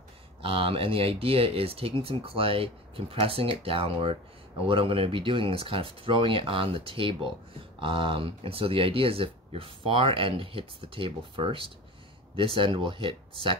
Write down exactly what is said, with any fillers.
Um, and the idea is taking some clay, compressing it downward, and what I'm going to be doing is kind of throwing it on the table. Um, and so the idea is if your far end hits the table first, this end will hit second.